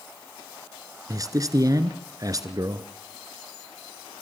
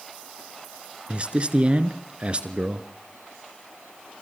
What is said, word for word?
"Is this the end?" asked the girl.